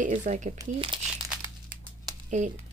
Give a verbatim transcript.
It is like a peach. It